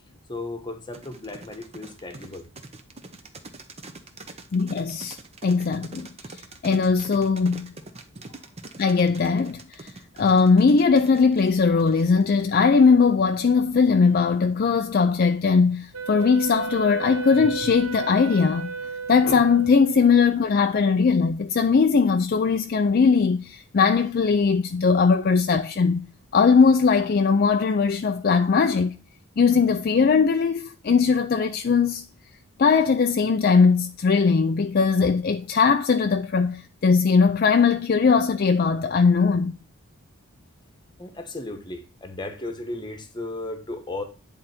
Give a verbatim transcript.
So concept of black magic feels tangible. Yes, exactly. And also, I get that. Uh, media definitely plays a role, isn't it? I remember watching a film about a cursed object, and for weeks afterward, I couldn't shake the idea that something similar could happen in real life. It's amazing how stories can really manipulate the, our perception, almost like a you know modern version of black magic, using the fear and belief instead of the rituals. But at the same time, it's thrilling because it, it taps into the pr- this you know primal curiosity about the unknown. Mm, absolutely, and that curiosity leads to, to awe.